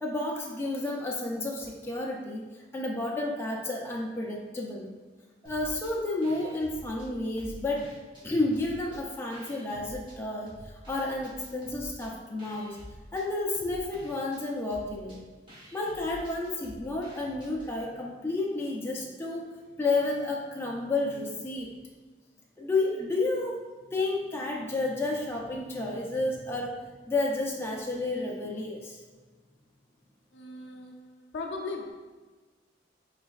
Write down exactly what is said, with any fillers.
A box gives them a sense of security, and a bottle caps are unpredictable. Uh, so they move in fun ways, but give them a fancy laser toy or an expensive stuffed mouse, and they'll sniff it once and walk away. My cat once ignored a new toy completely just to play with a crumbled receipt. Do you, do you think cat judge our shopping choices or they're just naturally rebellious? Mm, probably